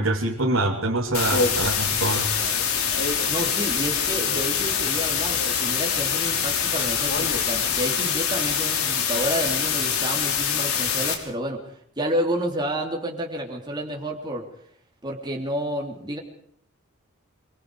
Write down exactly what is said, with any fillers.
Que así pues me adapté más a, a la computadora. No, sí, y es que de ahí se quería hablar, porque mira que hace un impacto para nosotros. De hecho, yo también con una computadora, de niño me gustaban muchísimo las consolas, pero bueno, ya luego uno se va dando cuenta que la consola es mejor por, porque no, diga,